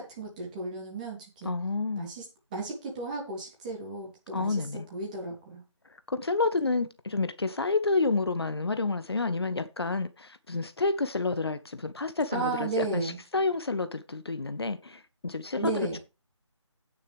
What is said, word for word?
같은 것도 이렇게 올려놓으면 되게 어. 맛있, 맛있기도 하고 실제로 또 아 맛있어 네네. 보이더라고요. 그럼 샐러드는 좀 이렇게 사이드용으로만 활용을 하세요? 아니면 약간 무슨 스테이크 샐러드랄지 무슨 파스타 아, 샐러드랄지 약간 네. 식사용 샐러드들도 있는데 이제 샐러드를 쭉 네.